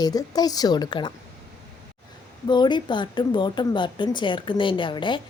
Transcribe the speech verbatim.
ഇത് തയ്ച്ചു കൊടുക്കണം. ബോഡി പാർട്ടും ബോട്ടം പാർട്ടും ചേർക്കുന്നതിൻ്റെ അവിടെ